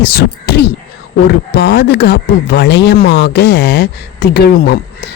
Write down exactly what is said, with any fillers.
சுற்றி ஒரு பாதுகாப்பு வளையமாக திகழுமாம்.